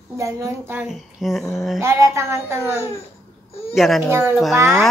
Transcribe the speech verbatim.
dan nonton. Uh-uh. Dadah teman-teman. Jangan, Jangan lupa. lupa